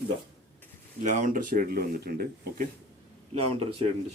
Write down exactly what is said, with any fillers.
ഇതാ ലാവൻഡർ ഷെയ്ഡിൽ വന്നിട്ടുണ്ട്. Okay, lavender ഷെയ്ഡിൻ്റെ